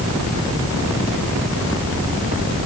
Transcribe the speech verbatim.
(no speech)